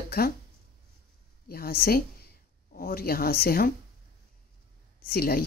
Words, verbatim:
रखा यहाँ से और यहाँ से हम सिलाई